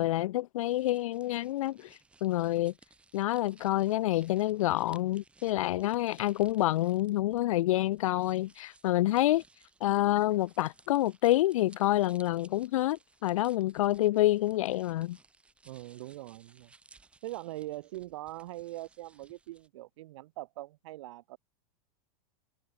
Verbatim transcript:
Rồi lại thích mấy cái ngắn ngắn đó, xong rồi nói là coi cái này cho nó gọn, với lại nói ai cũng bận không có thời gian coi, mà mình thấy ờ, một tập có một tiếng thì coi lần lần cũng hết. Hồi đó mình coi tivi cũng vậy mà. Ừ đúng rồi, đúng rồi. Thế dạo này uh, Sim có hay uh, xem mấy cái phim kiểu phim ngắn tập không, hay là có